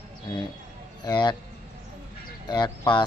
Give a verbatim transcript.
এক এক পাঁচ